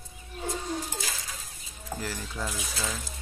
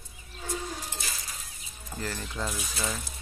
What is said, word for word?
ये निकला दूसरा है।